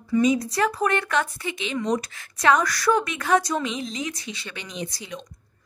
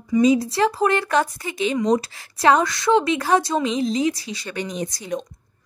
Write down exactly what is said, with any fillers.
মির্জাফরের কাছ থেকে মোট চারশো বিঘা জমি লিজ হিসেবে নিয়েছিল।